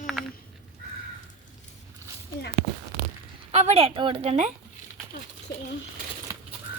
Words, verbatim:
അവിടെ ആട്ടോ കൊടുക്കണ്ടേ. ഓക്കെ